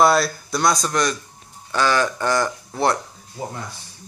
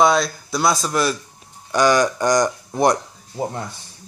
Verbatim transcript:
by the mass of a, uh, uh, what? What mass?